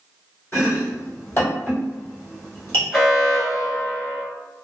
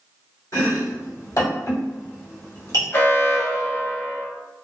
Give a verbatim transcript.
(no speech)